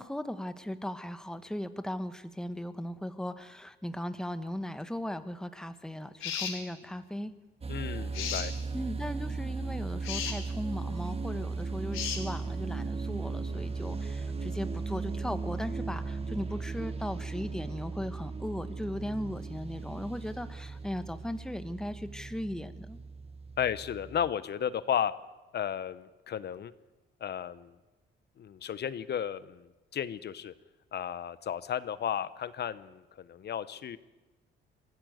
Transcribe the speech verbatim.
喝的话其实倒还好，其实也不耽误时间。比如可能会喝你刚刚提到牛奶，有时候我也会喝咖啡了，就是冲杯热咖啡。嗯，明白。嗯，但就是因为有的时候太匆忙嘛，或者有的时候就是起晚了就懒得做了，所以就直接不做就跳过。但是吧，就你不吃到十一点，你又会很饿，就有点恶心的那种，我又会觉得，哎呀，早饭其实也应该去吃一点的。哎，是的，那我觉得的话，呃，可能，呃，嗯，首先一个嗯建议就是，啊、早餐的话，看看可能要去